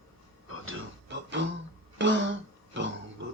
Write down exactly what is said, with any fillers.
Boom, boom, boom, boom, boom,